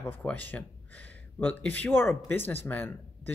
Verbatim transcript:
of question. Well, if you are a businessman, this